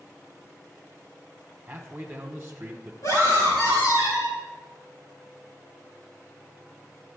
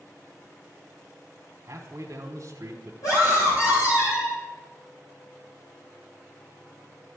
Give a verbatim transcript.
Halfway down the street, the